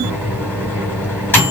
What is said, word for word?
(no speech)